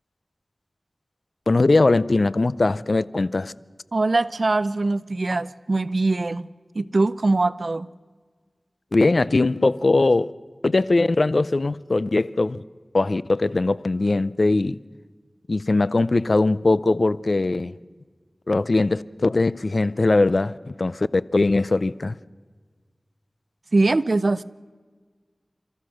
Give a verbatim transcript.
Buenos días, Valentina, ¿cómo estás? ¿Qué me cuentas? Hola Charles, buenos días. Muy bien. ¿Y tú cómo va todo? Bien, aquí un poco, ahorita estoy entrando a hacer unos proyectos bajitos que tengo pendiente y, y se me ha complicado un poco porque los clientes son bastante exigentes, la verdad, entonces estoy en eso ahorita. Sí, empiezas.